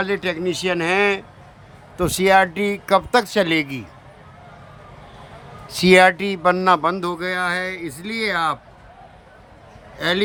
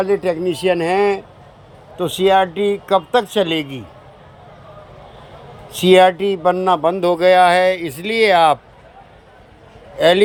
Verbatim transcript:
वाले टेक्नीशियन हैं तो सीआरटी कब तक चलेगी? सीआरटी बनना बंद हो गया है, इसलिए आप एल